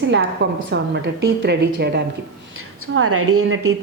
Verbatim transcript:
Lab పంపిస్తాం అనమాట teeth ready చేయడానికి. సో ఆ రెడీ అయిన టీత్